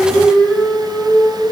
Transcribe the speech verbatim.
(no speech)